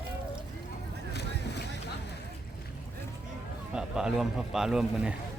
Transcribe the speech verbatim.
ปลารวมปลารวมกันเนี่ย